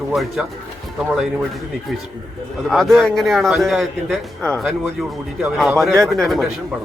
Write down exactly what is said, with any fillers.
ചൊവ്വാഴ്ച നമ്മൾ അതിന് വേണ്ടിയിട്ട് നീക്കി വെച്ചിട്ടുണ്ട്. അത് എങ്ങനെയാണ് പഞ്ചായത്തിന്റെ അനുമതിയോട് കൂടിയിട്ട് അവർ പഞ്ചായത്തിന്റെ അനുമതി